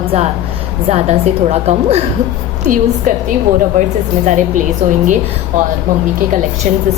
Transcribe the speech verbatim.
ज़्यादा से थोड़ा कम यूज़ करती हूँ, वो रबर्स इसमें सारे प्लेस होंगे और मम्मी के कलेक्शंस